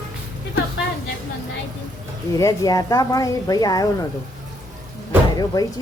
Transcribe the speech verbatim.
પપ્પા હંગાત મંગાવી હતી. હીરે જ્યાં હતા પણ એ ભાઈ આવ્યો નતો. અરે ભાઈ